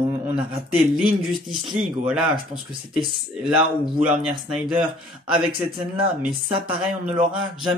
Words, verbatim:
On, on a raté l'Injustice League, voilà, je pense que c'était là où voulait en venir Snyder avec cette scène-là, mais ça, pareil, on ne l'aura jamais.